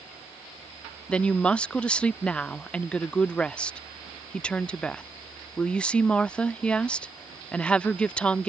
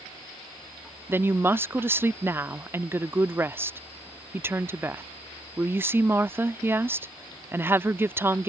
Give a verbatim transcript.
"Then you must go to sleep now and get a good rest." He turned to Beth. "Will you see Martha," he asked, "and have her give Tom